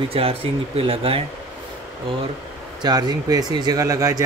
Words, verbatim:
charging पे लगाएं और चार्जिंग पे ऐसी जगह लगाएं